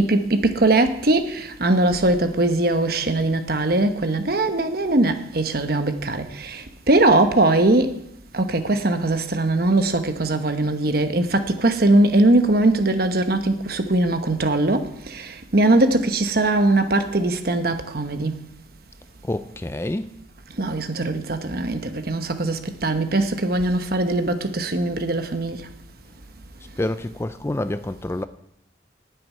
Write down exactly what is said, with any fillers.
I, i piccoletti hanno la solita poesia o scena di Natale, quella ne, ne, ne, ne, e ce la dobbiamo beccare. Però poi, ok, questa è una cosa strana, non lo so che cosa vogliono dire, e infatti questo è, l'uni- è l'unico momento della giornata in cui, su cui non ho controllo. Mi hanno detto che ci sarà una parte di stand-up comedy. Ok. No, io sono terrorizzata veramente perché non so cosa aspettarmi, penso che vogliano fare delle battute sui membri della famiglia. Spero che qualcuno abbia controllato